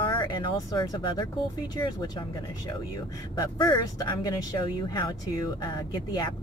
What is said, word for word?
and all sorts of other cool features, which I'm going to show you. But first, I'm going to show you how to uh, get the app